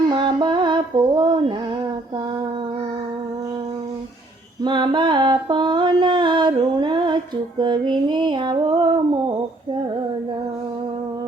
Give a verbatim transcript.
મા બાપોના કામ, મા બાપના ઋણ ચૂકવીને આવો મોક્ષ.